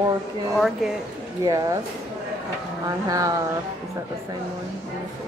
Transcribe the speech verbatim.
Orchid. Orchid. Yes. Okay. I have, is that the same one?